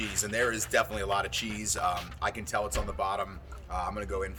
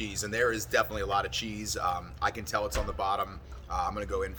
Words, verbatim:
cheese, and there is definitely a lot of cheese. Um, I can tell it's on the bottom. Uh, I'm gonna go in